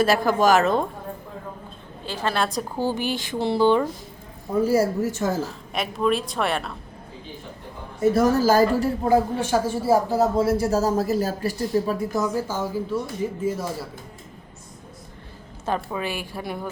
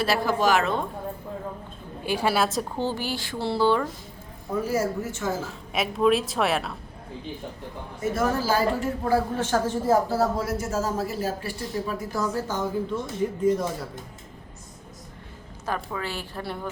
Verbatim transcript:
দেখাবো আরো এখানে আছে খুবই সুন্দর অনলি এক ভরি ছয় আনা এক ভরি ছয় আনা এই ধরনের লাইট ওয়েটের প্রোডাক্টগুলোর সাথে যদি আপনারা বলেন যে দাদা আমাকে ল্যাব টেস্টের পেপার দিতে হবে তাও কিন্তু দিয়ে দেওয়া যাবে। তারপরে এখানে